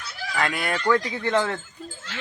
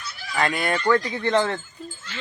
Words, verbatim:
आणि कोयते किती लावलेत?